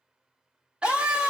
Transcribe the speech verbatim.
(no speech)